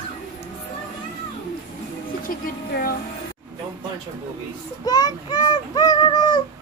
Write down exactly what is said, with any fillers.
Such a good girl. Don't punch her boobies.